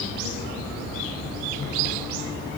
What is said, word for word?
(no speech)